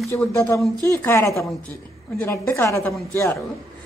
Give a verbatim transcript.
ಮುಂಚಿ ಉದ್ದತ ಮುಂಚಿ ಖಾರತ ಮುಂಚಿ ಒಂಜಿ ರಡ್ಡ್ ಖಾರತ ಮುಂಚಿ ಯಾರು